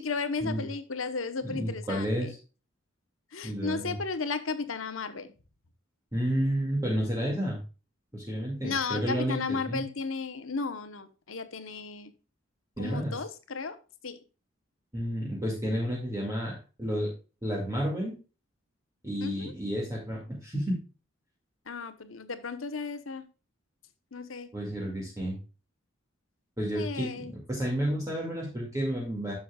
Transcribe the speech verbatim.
quiero verme esa Mm, película, se ve súper ¿Y cuál interesante. es? No sé, De- pero es de la Capitana Marvel. Mm, pues no será esa, posiblemente. Creo No, que es la Capitana única, ¿no? Marvel tiene, no, no, ella tiene ¿Tiene como más? dos, creo, sí. Mm, pues tiene una que se llama lo- Las Marvel Ujú. y, y esa, creo. Ah, pues no, de pronto sea esa, no sé. Puede ser que sí. Pues yo, qui- Eh, pues a mí me gusta verme las películas,